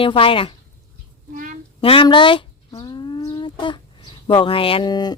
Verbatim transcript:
ยังไฟน่ะงามงามเลยอ๋อเต้อบอกให้อัน